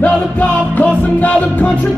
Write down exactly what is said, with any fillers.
Another golf course, another country